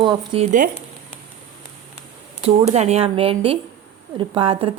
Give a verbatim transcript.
of ചെയ്ത് ചൂട് തണിയാൻ വേണ്ടി ഒരു പാത്രത്തിൽ